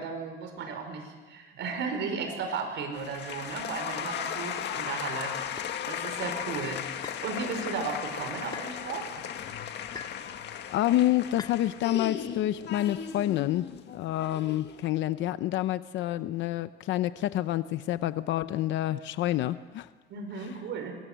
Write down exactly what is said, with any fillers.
Dann muss man ja auch nicht sich extra verabreden oder so, ne? Vor allem immer so gut in der Halle. Das ist sehr cool. Und wie bist du darauf gekommen, auf den Sport? Um, das habe ich damals durch meine Freundin ähm, kennengelernt. Die hatten damals äh, eine kleine Kletterwand sich selber gebaut in der Scheune. Mhm, cool.